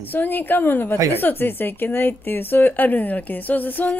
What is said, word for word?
ソニーカモンの場って嘘ついちゃいけないっていう、そういうあるわけで、そうそん